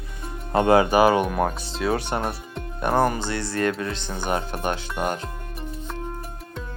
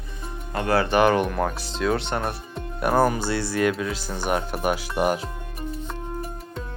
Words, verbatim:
haberdar olmak istiyorsanız kanalımızı izleyebilirsiniz arkadaşlar.